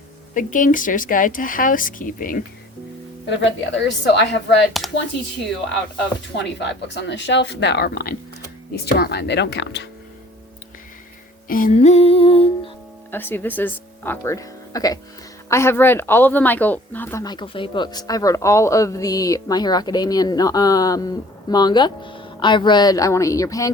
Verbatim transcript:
The Gangster's Guide to Housekeeping. But I've read the others, so I have read twenty-two out of twenty-five books on this shelf that are mine. These two aren't mine, they don't count. And then, oh, see, this is awkward. Okay, I have read all of the Michael, not the Michael Fay books. I've read all of the My Hero Academia um, manga. I've read I Want to Eat Your Pancakes.